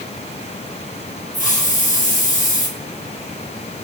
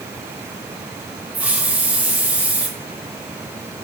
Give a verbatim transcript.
(no speech)